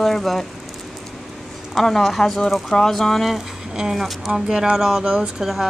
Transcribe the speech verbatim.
but I don't know, it has little claws on it, and I'll get out all those because I have